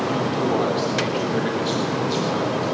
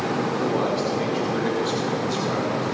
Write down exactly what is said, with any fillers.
Otherwise, the nature of their history is forever.